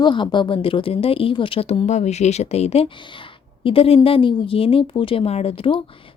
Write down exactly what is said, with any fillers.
ಹಬ್ಬ ಬಂದಿರೋದ್ರಿಂದ ಈ ವರ್ಷ ತುಂಬ ವಿಶೇಷತೆ ಇದೆ. ಇದರಿಂದ ನೀವು ಏನೇ ಪೂಜೆ ಮಾಡಿದ್ರೂ